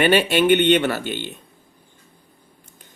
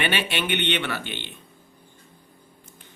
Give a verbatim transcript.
मैंने एंगल ये बना दिया, ये